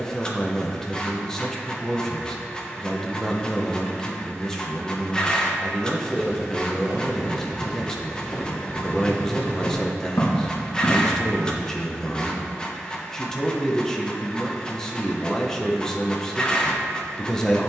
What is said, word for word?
felt my life taking such proportions that I did not know how to keep the mystery any longer. I did not fail to know where I was at the next moment, but when I presented myself doubts, I was told that she had gone. She told me that she could not conceive why she had been so much sleep deprived, because I